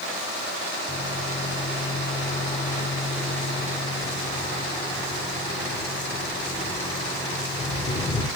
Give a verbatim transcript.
(no speech)